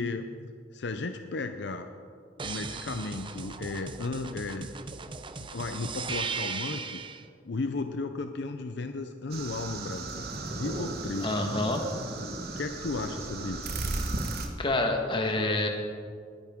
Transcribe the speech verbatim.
se a gente pegar o medicamento é, é, vai, no popular calmante, o Rivotril é o campeão de vendas anual no Brasil. Rivotril. Aham. Uhum. O que é que tu acha sobre isso? Cara, é...